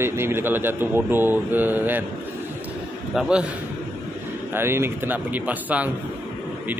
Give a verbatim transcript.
Ni bila kalau jatuh bodoh ke kan. Tak apa. Hari ni kita nak pergi pasang video.